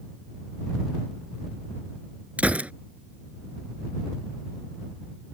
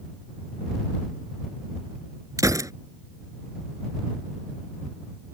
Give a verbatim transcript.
(no speech)